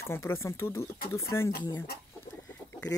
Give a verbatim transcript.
comprou são tudo, tudo franguinho.